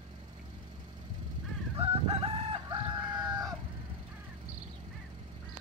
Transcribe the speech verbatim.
(no speech)